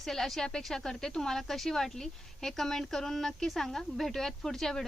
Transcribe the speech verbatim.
असेल अशी अपेक्षा करते। तुम्हाला कशी वाटली हे कमेंट करून नक्की सांगा। भेटूयात पुढच्या व्हिडिओ